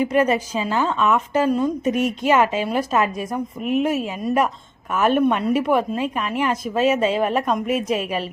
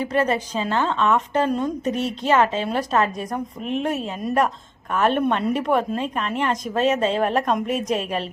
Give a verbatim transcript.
ప్రదక్షిణ ఆఫ్టర్నూన్ త్రీకి ఆ టైంలో స్టార్ట్ చేసాం. ఫుల్ ఎండ, కాళ్ళు మండిపోతున్నాయి, కానీ ఆ శివయ్య దయ వల్ల కంప్లీట్ చేయగలిగాం.